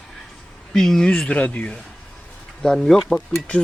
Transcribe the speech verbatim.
bin yüz lira diyor. Yani yok bak üç yüz